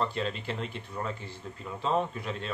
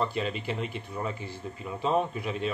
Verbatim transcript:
Je crois qu'il y a la bécannerie qui est toujours là, qui existe depuis longtemps, que j'avais d'ailleurs